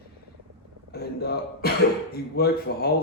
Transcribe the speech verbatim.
And uh, he worked for Whole